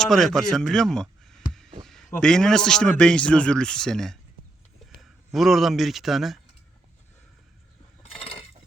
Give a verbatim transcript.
para yaparsan biliyor musun? Bak, beynine sıçtı mı beyinsiz özürlüsü seni. Vur oradan bir iki tane.